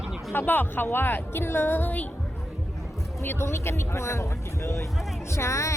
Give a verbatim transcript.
เขาบอกเขาว่ากินเลยมาอยู่ตรงนี้กันดีกว่าใช่